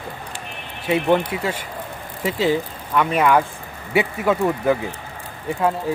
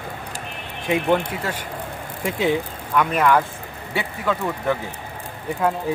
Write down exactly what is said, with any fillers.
সেই বঞ্চিত থেকে আমি আজ ব্যক্তিগত উদ্যোগে এখানে